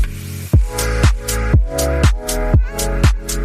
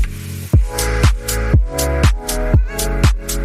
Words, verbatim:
(no speech)